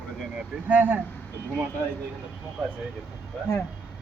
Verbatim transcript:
হ্যাঁ হ্যাঁ ঘুমাটা এই যে পোক আছে এই যে পোকটা হ্যাঁ